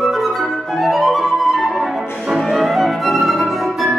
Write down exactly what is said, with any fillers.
(no speech)